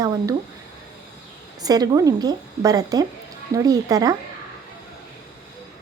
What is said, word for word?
ಒಂದು ಸೆರಗು ನಿಮಗೆ ಬರುತ್ತೆ ನೋಡಿ. ಈ ಥರ